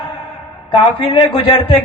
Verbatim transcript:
काफिले गुजरते